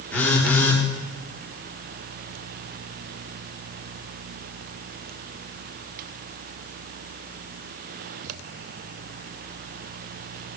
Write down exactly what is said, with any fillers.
(no speech)